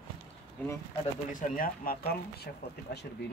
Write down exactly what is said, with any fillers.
Ini ada tulisannya makam Syekh Khotib Asy-Syarbini.